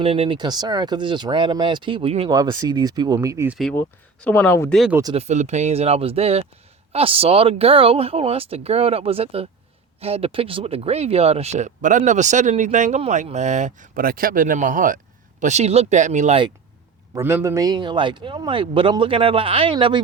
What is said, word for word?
any concern because it's just random ass people. You ain't gonna ever see these people, meet these people. So when I did go to the Philippines and I was there, I saw the girl. Hold on, that's the girl that was at the, had the pictures with the graveyard and shit. But I never said anything. I'm like, man, but I kept it in my heart. But she looked at me like, remember me? Like, I'm like, but I'm looking at her like, I ain't never even